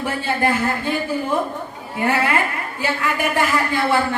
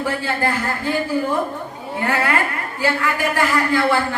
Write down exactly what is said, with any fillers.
banyak dahaknya itu loh, ya kan? Yang ada dahaknya warna